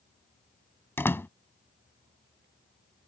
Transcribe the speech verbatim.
(no speech)